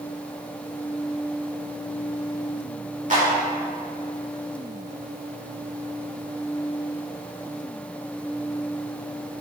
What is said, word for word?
(no speech)